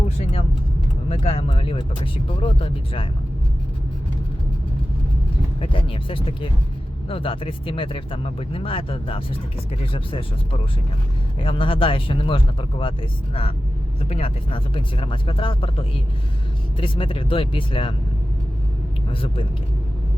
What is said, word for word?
Порушенням вмикаємо лівий показчик повороту, об'їжджаємо. Хоча ні, все ж таки, ну да, тридцять метрів там, мабуть, немає, то да, все ж таки, скоріше все, що з порушенням. Я вам нагадаю, що не можна паркуватись на, зупинятись на зупинці громадського транспорту і тридцять метрів до і після зупинки.